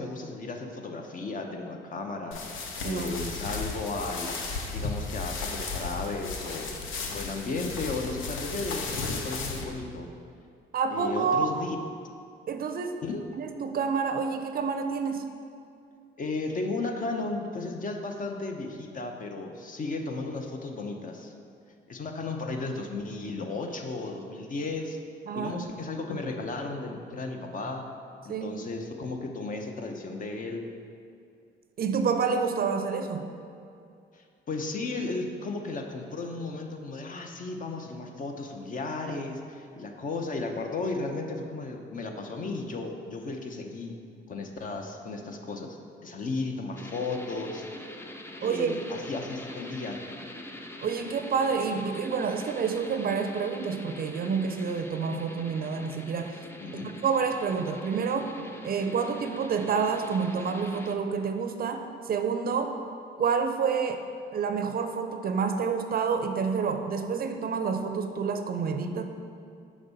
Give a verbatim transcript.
Me gusta salir a hacer fotografía, tener una cámara, eh, salgo a, digamos que a cazar aves o el ambiente o los carreteros, es muy bonito. ¿A Y otros días, poco? Entonces, ¿sí? tienes tu cámara. Oye, ¿qué cámara tienes? Eh, tengo una Canon, pues es ya es bastante viejita, pero sigue tomando unas fotos bonitas. Es una Canon por ahí del dos mil ocho o dos mil diez. Digamos Ah, que es algo que me regalaron, que era de mi papá. sí. Entonces fue como que tomé esa tradición de él. ¿Y tu papá le gustaba hacer eso? Pues sí, él, él como que la compró en un momento como de, ah, sí, vamos a tomar fotos familiares y la cosa, y la guardó y realmente fue como de- me la pasó a mí y yo, yo fui el que seguí con estas, con estas cosas, de salir y tomar fotos y Oye, así, así fue el día. oye, qué padre. Y, y bueno, es que me surgen varias preguntas porque yo nunca he sido de tomar fotos ni nada, ni siquiera. Tengo varias preguntas. Primero, eh, ¿cuánto tiempo te tardas como en tomarle foto a algo que te gusta? Segundo, ¿cuál fue la mejor foto que más te ha gustado? Y tercero, después de que tomas las fotos, ¿tú las como editas?